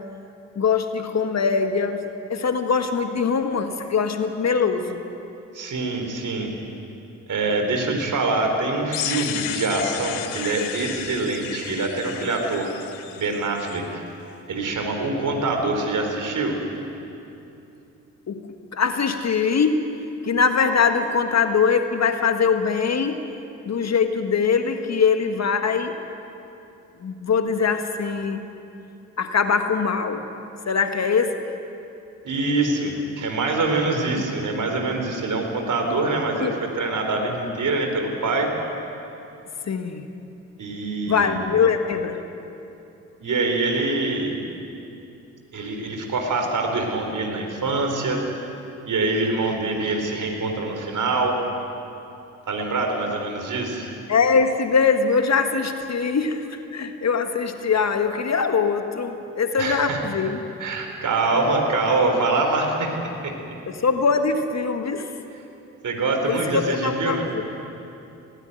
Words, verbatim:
Gosto de comédia. Eu só não gosto muito de romance, que eu acho muito meloso. Sim, sim. É, deixa eu te falar, tem um filme de ação que ele é excelente, ele é até naquele ator, Ben Affleck. Ele chama O Contador, você já assistiu? O- Assisti, que na verdade o contador ele vai fazer o bem do jeito dele, que ele vai, vou dizer assim, acabar com o mal. Será que é esse? Isso, é mais ou menos isso, é mais ou menos isso. Ele é um contador, né? Mas ele foi treinado a vida inteira, né, pelo pai. Sim. Vai, E, beleza. e aí ele, ele, ele ficou afastado do irmão dele na infância. E aí o irmão dele e ele se reencontram no final. Tá lembrado mais ou menos disso? É esse mesmo, eu já assisti. Eu assisti, ah, eu queria outro. Esse eu já vi. Calma, calma, fala mais. Eu sou boa de filmes. Você gosta Por muito isso de que eu tô assistir filme? falando.